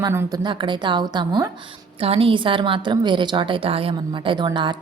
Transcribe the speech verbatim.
అని ఉంటుంది, అక్కడైతే ఆగుతాము. కానీ ఈసారి మాత్రం వేరే చోట అయితే ఆగామన్నమాట. ఇదిగోండి ఆర్చ్